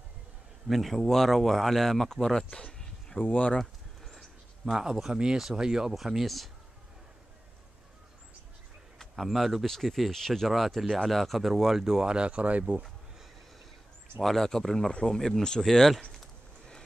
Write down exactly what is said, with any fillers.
من حوارة وعلى مقبرة حوارة مع أبو خميس. وهي أبو خميس عماله بسقي فيه الشجرات اللي على قبر والده وعلى قرايبه وعلى قبر المرحوم ابن سهيل.